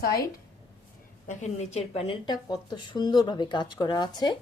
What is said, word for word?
Side দেখেন নিচের প্যানেলটা কত সুন্দরভাবে কাজ করা আছে।